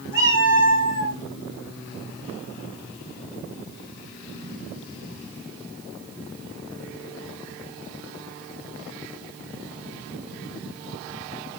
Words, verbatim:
(no speech)